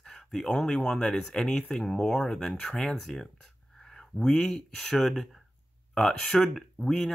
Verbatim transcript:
the only one that is anything more than transient, we should, uh, should we